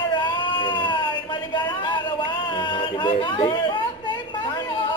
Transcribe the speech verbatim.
Alright! Maligayang arawan! Happy birthday!